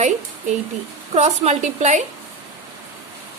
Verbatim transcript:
by eighty. Cross multiply.